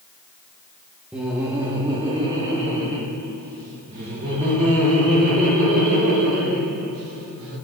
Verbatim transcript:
(no speech)